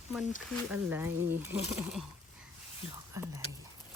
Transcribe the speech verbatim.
มันคืออะไร ดอกอะไร